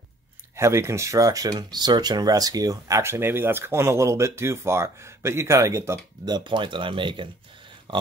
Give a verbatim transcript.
heavy construction, search and rescue. Actually, maybe that's going a little bit too far, but you kind of get the, the point that I'm making.